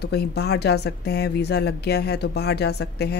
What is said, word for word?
तो कहीं बाहर जा सकते हैं, वीज़ा लग गया है तो बाहर जा सकते हैं।